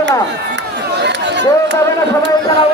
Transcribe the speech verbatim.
সবাই